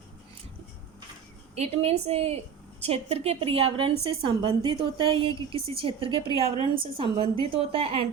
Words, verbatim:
It means क्षेत्र के पर्यावरण से संबंधित होता है ये, कि किसी क्षेत्र के पर्यावरण से संबंधित होता है। एंड